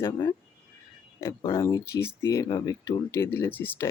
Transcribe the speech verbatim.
হবে। এরপর আমি চিজ দিয়ে এভাবে একটু উল্টে দিলে চিজটা